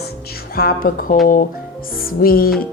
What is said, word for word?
tropical, sweet,